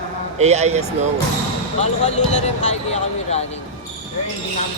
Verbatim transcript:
A I S long. Paano ka lula rin tayo kaya kami running? Pero hindi namin